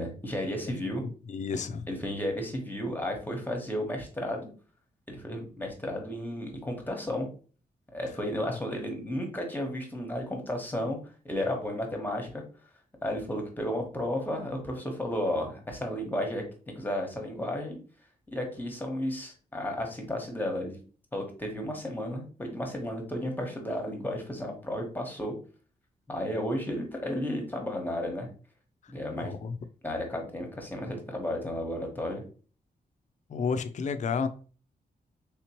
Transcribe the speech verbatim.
Engenharia civil. Isso. Ele fez engenharia civil, aí foi fazer o mestrado. Ele fez mestrado em, em computação. É, foi, ele nunca tinha visto nada de computação, ele era bom em matemática. Aí ele falou que pegou uma prova, aí o professor falou, ó, essa linguagem aqui, tem que usar essa linguagem, e aqui são os, a, a sintaxe dela. Ele falou que teve uma semana, foi de uma semana todinha para estudar a linguagem, fazer uma prova e passou. Aí hoje ele, tra- ele trabalha na área, né? Ele é mais na área acadêmica, assim, mas ele trabalha no laboratório. Poxa, que legal.